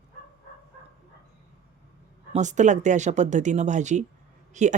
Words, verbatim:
मस्त लागते अशा पद्धतीनं भाजी ही